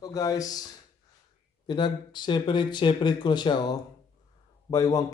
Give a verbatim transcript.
So guys, pinag-separate separate ko na siya oh by one